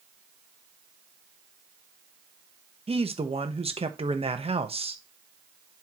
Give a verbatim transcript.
He's the one who's kept her in that house.